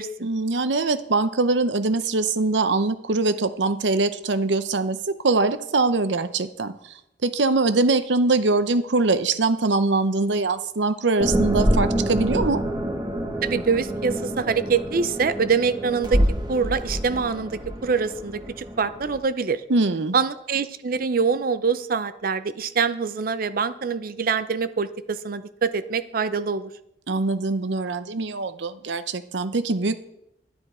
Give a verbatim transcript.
Imm, yani, evet, bankaların ödeme sırasında anlık kuru ve toplam T L tutarını göstermesi kolaylık sağlıyor gerçekten. Peki ama ödeme ekranında gördüğüm kurla işlem tamamlandığında yansıtılan kur arasında fark çıkabiliyor mu? Tabii döviz piyasası hareketliyse ödeme ekranındaki kurla işlem anındaki kur arasında küçük farklar olabilir. Hımm. Anlık değişimlerin yoğun olduğu saatlerde işlem hızına ve bankanın bilgilendirme politikasına dikkat etmek faydalı olur. Anladım, bunu öğrendiğim iyi oldu gerçekten. Peki büyük